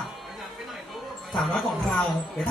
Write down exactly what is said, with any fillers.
สามร้อยของเรา